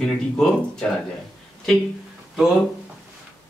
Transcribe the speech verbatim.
Unity को चला जाए। ठीक, तो